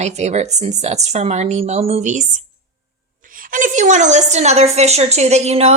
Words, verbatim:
my favorite since that's from our Nemo movies. And if you want to list another fish or two that you know